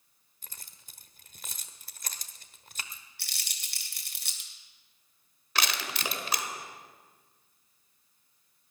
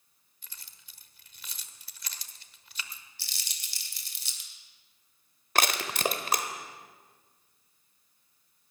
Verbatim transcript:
(no speech)